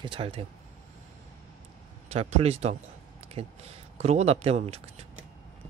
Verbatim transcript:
이게 잘 돼요. 잘 풀리지도 않고. 이렇게 그러고 납땜하면 좋겠죠.